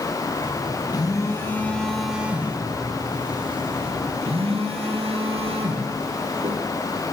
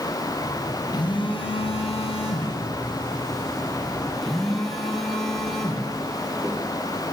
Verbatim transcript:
(no speech)